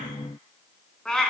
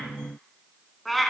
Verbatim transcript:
Quack.